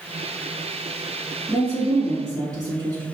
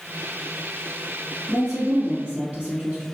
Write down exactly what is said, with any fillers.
Mensen doen het, sagte Santos.